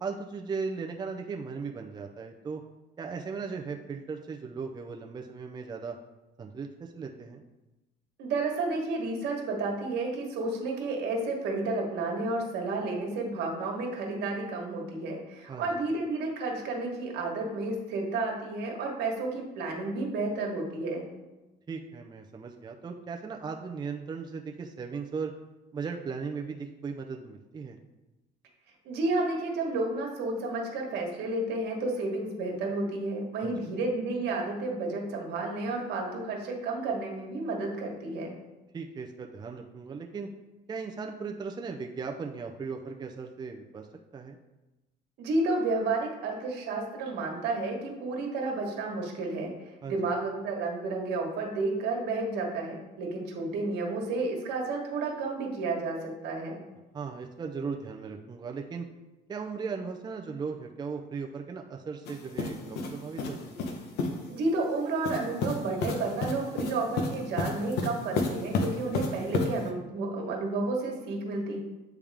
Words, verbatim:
फालतू चीज़ें लेने का ना देखिए मन भी बन जाता है। तो क्या ऐसे में ना जो है फ़िल्टर से जो लोग हैं वो लंबे समय में ज़्यादा संतुलित कैसे लेते हैं? दरअसल देखिए रिसर्च बताती है कि सोचने के ऐसे फिल्टर अपनाने और सलाह लेने से भावनाओं में खरीदारी कम होती है हाँ और जी। धीरे धीरे खर्च करने की आदत में स्थिरता आती है और पैसों की प्लानिंग भी बेहतर होती है। ठीक है, मैं समझ गया। तो क्या ऐसे ना आत्म-नियंत्रण से देखिए सेविंग्स और बजट प्लानिंग में भी देखिए कोई मदद मिलती है? जी हाँ, देखिए जब लोग ना सोच समझकर फैसले लेते हैं तो सेविंग्स बेहतर होती है। हाँ वहीं जी। धीरे धीरे ये आदतें बजट संभालने और फालतू खर्चे कम करने में भी मदद करती है। ठीक है, इसका ध्यान रखूँगा। लेकिन क्या इंसान पूरी तरह से ना विज्ञापन या फ्री ऑफ़र के असर से बच सकता है? जी तो व्यवहारिक अर्थशास्त्र मानता है कि पूरी तरह बचना मुश्किल है। हाँ जी। दिमाग अक्सर रंग बिरंगे ऑफर देखकर बहक जाता है, लेकिन छोटे नियमों से इसका असर थोड़ा कम भी किया जा सकता है। हाँ, इसका ज़रूर ध्यान में रखूँगा। लेकिन क्या उम्र या अनुभव से ना जो लोग हैं, क्या वो फ्री ऑफ़र के ना असर से जो है कम प्रभावित होते हैं? जी तो उम्र और अनुभव बढ़ने पर ना लोग फ्री ऑफर के जाल में कम फंसते हैं, क्योंकि उन्हें पहले के अनुभव अनुभवों से सीख मिलती